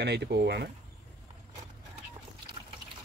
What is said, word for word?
പോവാണ്.